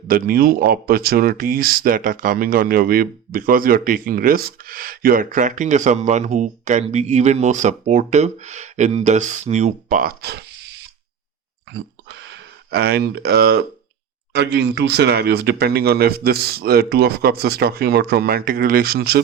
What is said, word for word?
the new opportunities that are coming on your way, because you're taking risk, you're attracting someone who can be even more supportive in this new path. And uh, again, two scenarios, depending on if this uh, Two of Cups is talking about romantic relationships,